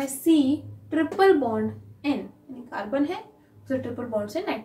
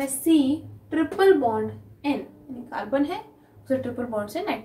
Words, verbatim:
C triple bond N, carbon है उसे triple bond से नाइट्रोजन